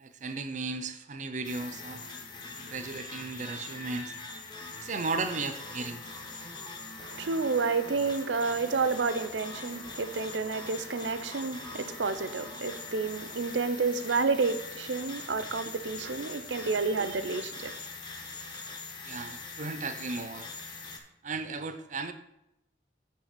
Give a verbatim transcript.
like sending memes, funny videos, or congratulating their achievements. It's a modern way of caring. True, I think uh, it's all about intention. If the internet is connection, it's positive. If the intent is validation or competition, it can really hurt the relationship. Yeah, couldn't agree more. And about family,